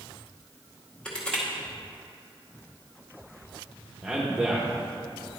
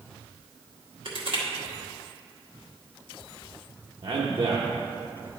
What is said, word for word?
And that